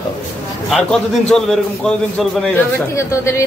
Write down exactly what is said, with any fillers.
আর কতদিন চলবে এরকম? কতদিন চলবে না এই ব্যবসা? তোদের